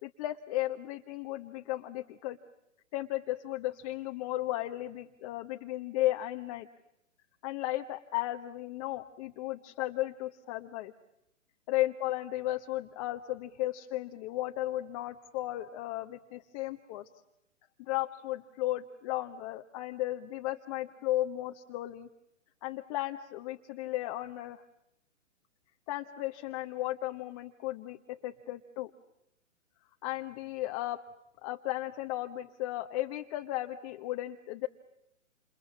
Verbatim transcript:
With less air, breathing would become difficult. Temperatures would swing more wildly be, uh, between day and night, and life as we know it would struggle to survive. Rainfall and rivers would also behave strangely. Water would not fall uh, with the same force. Drops would float longer, and uh, rivers might flow more slowly. And the plants which rely on uh, transpiration and water movement could be affected too. And the uh, uh, planets and orbits, uh, a weaker gravity wouldn't just